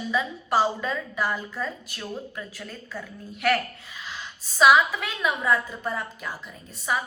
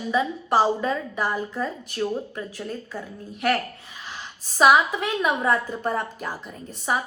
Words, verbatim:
चंदन powder डालकर ज्योत प्रज्वलित करनी है। सातवें नवरात्र पर आप क्या करेंगे? सात